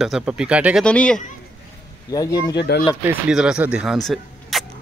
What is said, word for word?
था पपी काटेगा तो नहीं है यार, ये मुझे डर लगता है इसलिए ज़रा सा ध्यान से